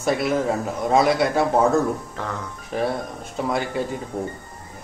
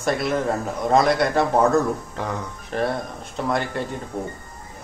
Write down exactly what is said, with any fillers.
സൈക്കിളിൽ രണ്ട് ഒരാളെ കയറ്റാൻ പാടുള്ളൂ, പക്ഷേ ഇഷ്ടംമാതിരി കയറ്റിയിട്ട് പോകും.